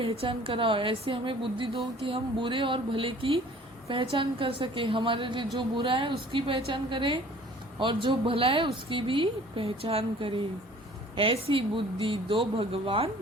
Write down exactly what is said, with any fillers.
पहचान कराओ। ऐसे हमें बुद्धि दो कि हम बुरे और भले की पहचान कर सके। हमारे लिए जो बुरा है उसकी पहचान करें और जो भला है उसकी भी पहचान करें। ऐसी बुद्धि दो भगवान।